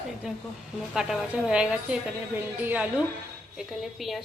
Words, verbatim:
এই দেখো আমার কাটা বাছা হয়ে গেছে। এখানে ভেন্ডি আলু, এখানে পেঁয়াজ